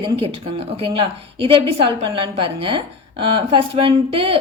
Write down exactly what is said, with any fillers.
இதுன்னு கேட்டிருக்காங்க. ஓகேங்களா, இதை எப்படி சால்வ் பண்ணலான்னு பாருங்கள். ஃபர்ஸ்ட் வந்துட்டு